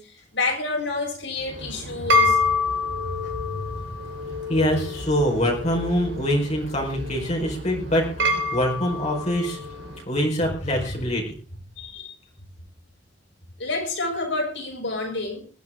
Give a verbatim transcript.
Background noise create issues. Yes, so work from home wins in communication speed, but work from office wins up flexibility. Let's talk about team bonding.